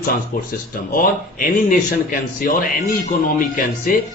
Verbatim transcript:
transport system, or any nation can say, or any economy can say